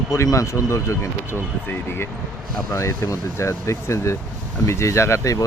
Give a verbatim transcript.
পরিমাণ সৌন্দর্য কিন্তু চলতেছে এইদিকে। আপনারা ইতিমধ্যে যা দেখছেন যে আমি যে জায়গাটাই